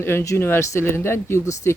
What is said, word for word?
Öncü üniversitelerinden Yıldız Teknik